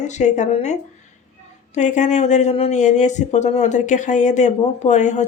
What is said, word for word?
সেই কারণে। তো এখানে ওদের জন্য নিয়ে নিয়েছি, প্রথমে ওদেরকে খাইয়ে দেব, পরে